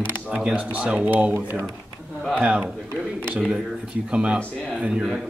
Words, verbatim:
against the cell wall with your paddle, so that if you come out and you're